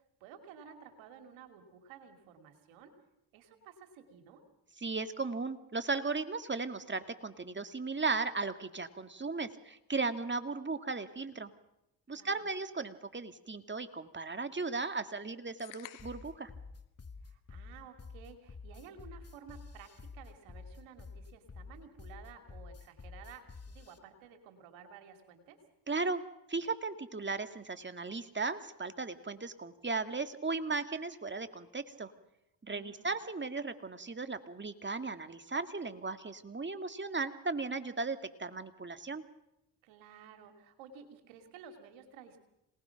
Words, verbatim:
¿Puedo quedar atrapado en una burbuja de información? ¿Eso pasa seguido? Sí, es común. Los algoritmos suelen mostrarte contenido similar a lo que ya consumes, creando una burbuja de filtro. Buscar Mm, medios con enfoque distinto y comparar ayuda a salir de esa bru- burbuja. Ah, ok. ¿Y hay alguna forma práctica de saber si una noticia está manipulada o exagerada? Digo, aparte de comprobar varias fuentes. Claro, fíjate en titulares sensacionalistas, falta de fuentes confiables o imágenes fuera de contexto. Revisar Ujú. si medios reconocidos la publican y analizar si el lenguaje es muy emocional también ayuda a detectar manipulación. Claro. Oye, ¿y crees que los medios tradicionales